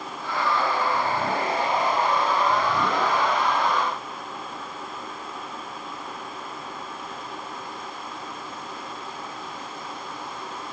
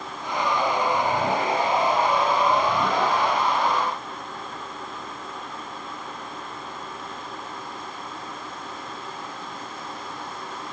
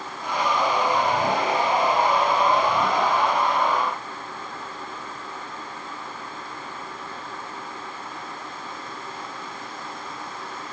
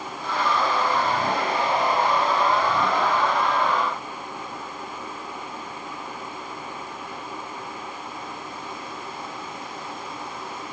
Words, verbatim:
(no speech)